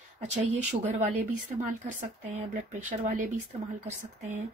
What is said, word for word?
अच्छा, ये शुगर वाले भी इस्तेमाल कर सकते हैं, ब्लड प्रेशर वाले भी इस्तेमाल कर सकते हैं।